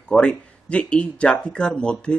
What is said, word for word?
করে যে এই জাতিকার মধ্যে